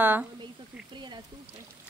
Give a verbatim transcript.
Me hizo sufrir el azúcar.